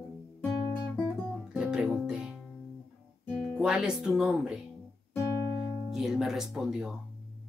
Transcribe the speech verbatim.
Le pregunté: ¿cuál es tu nombre? Y él me respondió: